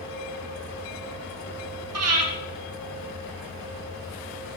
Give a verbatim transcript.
(no speech)